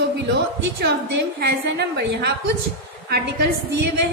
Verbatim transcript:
So below each of them has a number. यहाँ कुछ articles दिए हुए हैं.